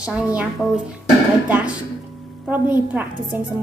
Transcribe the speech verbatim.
shiny apples. Like that. Probably practicing some